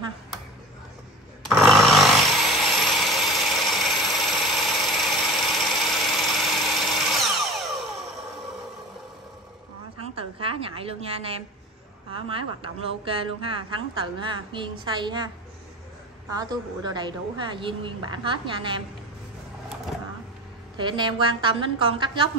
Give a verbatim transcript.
มาthắng từ khá nhạy luôn nha anh em. Đó, máy hoạt động là ok luôn ha, thắng từ ha, nghiêng xoay ha. Đó, túi bụi đồ đầy đủ ha, zin nguyên bản hết nha anh em. Đó. Thì anh em quan tâm đến con cắt gốc